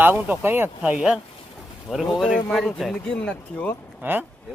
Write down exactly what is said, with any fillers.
આવું તો કઈ જ થાય યાર. મારી જિંદગીમાં નથી થયો હે.